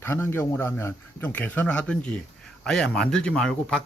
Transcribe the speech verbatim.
타는 경우라면 좀 개선을 하든지 아예 만들지 말고 밖